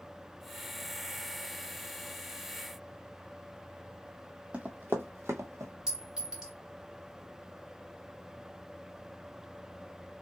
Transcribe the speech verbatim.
(no speech)